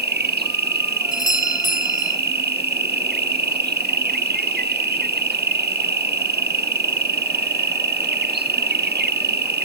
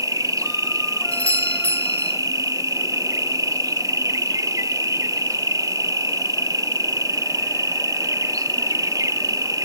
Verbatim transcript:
(no speech)